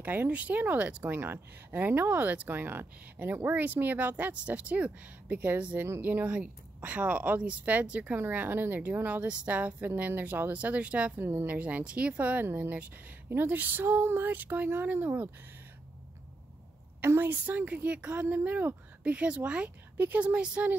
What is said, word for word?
I understand all that's going on, and I know all that's going on, and it worries me about that stuff too, because then, you know, how, how all these feds are coming around and they're doing all this stuff, and then there's all this other stuff, and then there's Antifa, and then there's, you know, there's so much going on in the world, and my son could get caught in the middle, because why? Because my son is